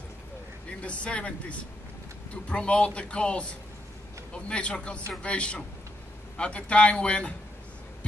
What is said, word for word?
in the seventies to promote the cause of nature conservation at a time when